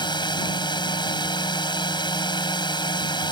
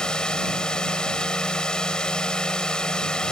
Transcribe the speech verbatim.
(no speech)